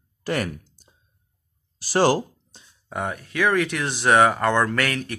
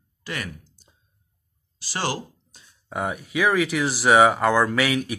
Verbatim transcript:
ten. So uh, here it is uh, our main equation.